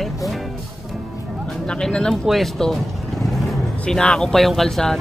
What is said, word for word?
Ito, ang laki na ng pwesto, sinako pa yung kalsada.